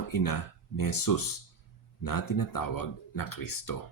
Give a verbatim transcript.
ina ni Jesus na tinatawag na Kristo.